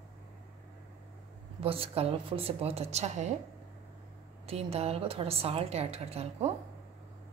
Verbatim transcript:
बहुत कलरफुल से बहुत अच्छा है। तीन दाल को थोड़ा साल्ट ऐड कर दाल को